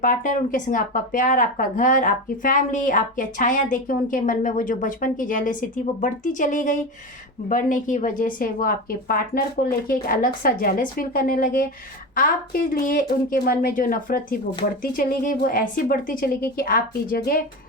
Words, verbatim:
Partner, उनके संग आपका प्यार, आपका घर, आपकी फैमिली, आपकी अच्छाइयाँ देख के उनके मन में वो जो बचपन की जेलसी थी वो बढ़ती चली गई। बढ़ने की वजह से वो आपके पार्टनर को लेके एक अलग सा जेलस फील करने लगे। आपके लिए उनके मन में जो नफ़रत थी वो बढ़ती चली गई, वो ऐसी बढ़ती चली गई कि आपकी जगह